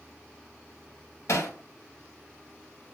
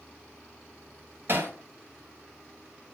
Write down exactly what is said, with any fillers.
(no speech)